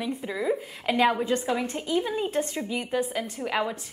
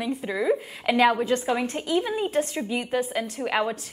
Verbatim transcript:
through, and now we're just going to evenly distribute this into our